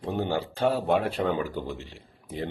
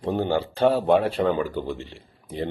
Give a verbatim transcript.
ಒಂದು ಅರ್ಥ ಭಾಳ ಚೆನ್ನಾಗಿ ಮಾಡ್ಕೋಬೋದು ಇಲ್ಲಿ.